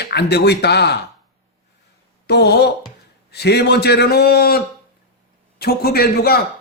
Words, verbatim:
안 되고 있다. 또 세 번째로는 초크밸브가